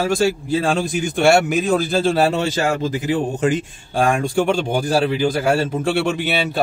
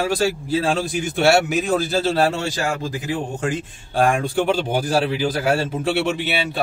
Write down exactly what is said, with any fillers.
बस एक ये नैनो की सीरीज तो है, मेरी ओरिजिनल जो नैनो है शायद वो दिख रही हो वो खड़ी, एंड उसके ऊपर तो बहुत ही सारे वीडियोस है गाइस, एंड पुंटो के ऊपर भी हैं।